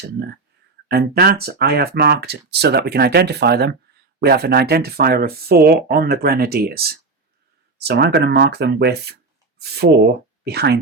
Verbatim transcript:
and that I have marked so that we can identify them. We have an identifier of four on the grenadiers. So I'm going to mark them with four behind